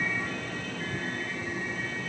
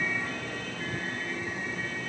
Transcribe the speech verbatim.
(no speech)